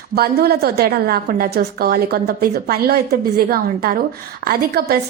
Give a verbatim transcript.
బంధువులతో తేడాలు రాకుండా చూసుకోవాలి. కొంత పనిలో అయితే బిజీగా ఉంటారు. అధిక ప్రెస్